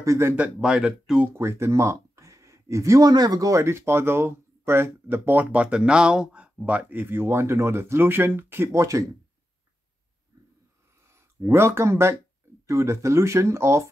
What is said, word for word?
represented by the two question mark. If you want to have a go at this puzzle, press the pause button now, but if you want to know the solution, keep watching. Welcome back to the solution of